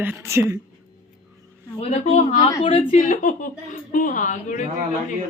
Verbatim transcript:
যাচ্ছে ও দেখো হা করেছিল ও হা করেছিল